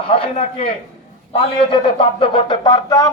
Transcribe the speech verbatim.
হাসিনাকে পালিয়ে যেতে বাধ্য করতে পারতাম।